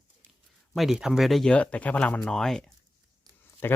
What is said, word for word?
ไม่ดิทำเวลได้เยอะแต่แค่พลังมันน้อยแต่ก็